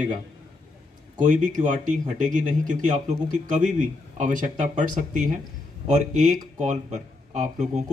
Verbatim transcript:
कोई भी क्यूआरटी हटेगी नहीं, क्योंकि आप लोगों की कभी भी आवश्यकता पड़ सकती है और एक कॉल पर आप लोगों को